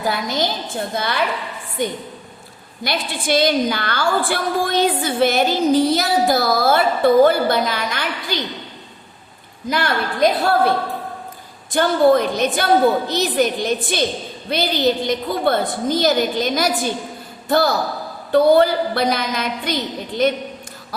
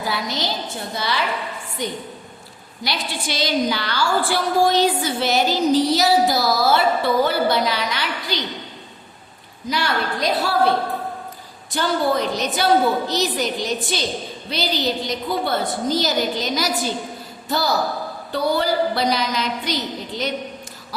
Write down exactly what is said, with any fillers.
બધાને જગાડશે. નેક્સ્ટ છે નાવ jumbo is very near the toll banana tree. નાવ એટલે હવે, જમ્બો એટલે જમ્બો, ઇઝ એટલે છે, વેરી એટલે ખૂબ જ, નિયર એટલે નજીક, ધ ટોલ બનાના ટ્રી એટલે